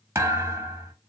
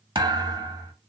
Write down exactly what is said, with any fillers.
(no speech)